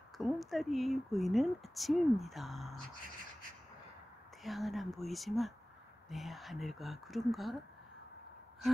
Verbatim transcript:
금음달이 보이는 아침입니다. 태양은 안 보이지만 네, 하늘과 구름과